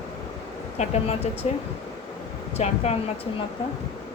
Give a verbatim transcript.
কাটা মাছ আছে, চাকা আর মাছের মাথা,